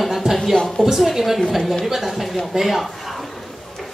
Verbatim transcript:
男朋友，我不是会给你们女朋友，你有没有男朋友？没有。